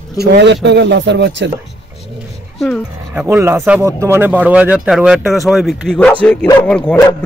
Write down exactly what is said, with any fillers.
ছ হাজার টাকা লাসার বাচ্চা। এখন লাসা বর্তমানে বারো হাজার তেরো হাজার টাকা সবাই বিক্রি করছে, কিন্তু আমার ঘরের